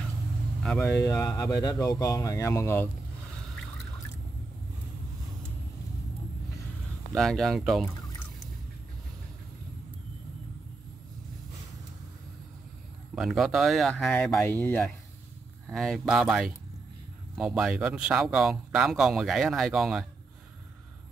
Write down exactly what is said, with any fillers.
a bê a bê retro con này nha mọi người. Đang cho ăn trùng. Mình có tới hai bầy như vậy, hai ba bầy, một bầy có sáu con, tám con mà gãy hết hai con rồi.